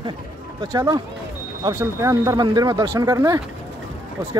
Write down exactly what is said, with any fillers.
तो चलो अब चलते हैं अंदर मंदिर में दर्शन करने। उसके